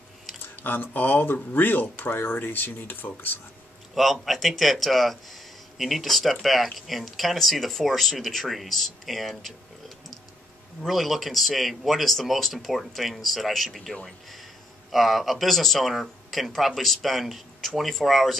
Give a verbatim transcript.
on all the real priorities you need to focus on? Well, I think that uh, you need to step back and kind of see the forest through the trees and really look and say, what is the most important things that I should be doing? Uh, a business owner can probably spend twenty-four hours